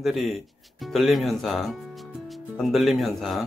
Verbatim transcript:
흔들이 흔들림 현상, 흔들림 현상